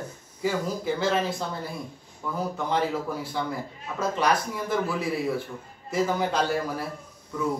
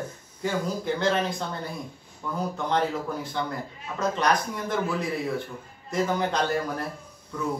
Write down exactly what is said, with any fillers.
કે હું કેમેરાની સામે નહીં પણ હું તમારી લોકોની સામે આપણા ક્લાસની અંદર બોલી રહ્યો છું. તે તમે કાલે મને પ્રૂવ